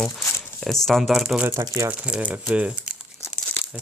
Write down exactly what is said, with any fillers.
standardowe, takie jak w